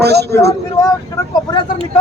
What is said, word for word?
कोपऱ्याचा निकाल